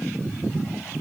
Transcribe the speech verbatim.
(no speech)